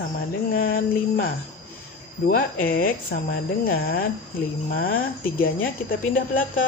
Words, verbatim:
sama dengan lima. dua X sama dengan lima. tiga-nya kita pindah belakang.